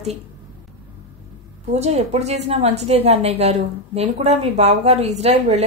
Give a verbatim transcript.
పూజ ఎప్పుడు చేసినా మంచిదే అన్నయ్య గారు. నేను కూడా మీ బావగారు ఇజ్రాయెల్ వెళ్ళే